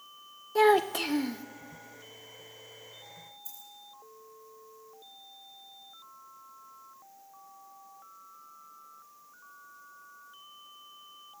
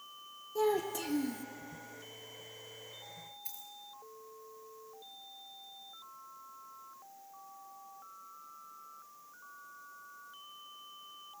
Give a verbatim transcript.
Daughter.